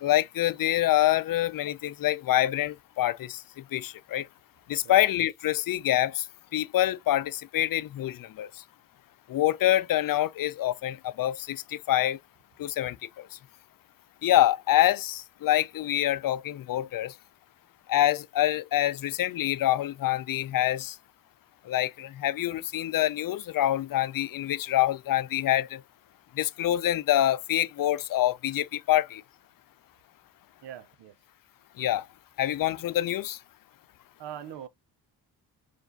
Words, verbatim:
like uh, there are uh, many things like vibrant participation, right? Despite literacy gaps, people participate in huge numbers. Voter turnout is often above sixty-five to seventy percent. Yeah, as like we are talking voters, as uh, as recently Rahul Gandhi has, like, have you seen the news Rahul Gandhi, in which Rahul Gandhi had disclosed in the fake votes of B J P party? Yeah, yes. Yeah, have you gone through the news? Uh, no.